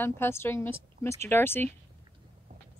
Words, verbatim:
I'm pestering Mister Darcy.